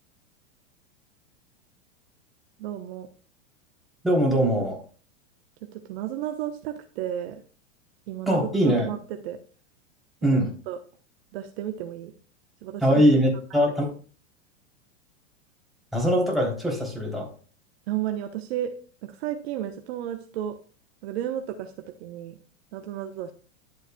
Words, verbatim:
どうも。どうもどうも。今日ちょっとなぞなぞしたくて、今ずあ、っとハマいいね。ってて、ちょっうん。と出してみてもいい？ちょ私あ、もいい。めっちゃ、考えてる。た、なぞなぞとか超久しぶりだ。ほんまに私、なんか最近めっちゃ友達となんか電話とかした時になぞなぞ